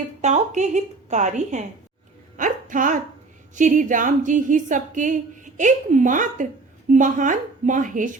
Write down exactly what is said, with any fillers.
देवताओं के हितकारी हैं, अर्थात श्री राम जी ही सबके एकमात्र महान माहेश्वर